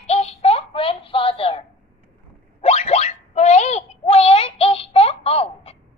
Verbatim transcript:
is the grandfather? Great. Where is the aunt?